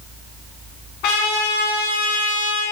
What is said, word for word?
(no speech)